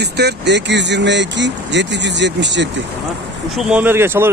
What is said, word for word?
yüz dört iki yüz yirmi iki yedi yüz yetmiş yedi. Uşul nomerge çalar.